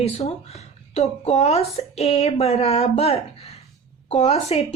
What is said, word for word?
તો cos a બરાબર cos એટલે